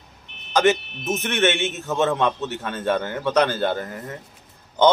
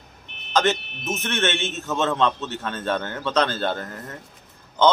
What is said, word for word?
अब एक दूसरी रैली की खबर हम आपको दिखाने जा रहे हैं, बताने जा रहे हैं।